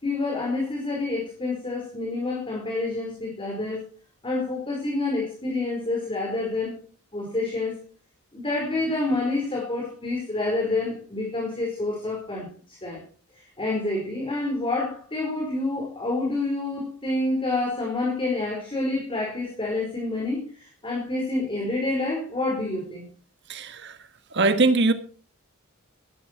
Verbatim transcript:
fewer unnecessary expenses, minimal comparisons with others, and focusing on experiences rather than possessions. That way, the money supports peace rather than becomes a source of constant anxiety. And what about you? How do you think uh, someone can actually practice balancing money and peace in everyday life? What do you think? I think you